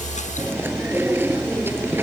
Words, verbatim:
(no speech)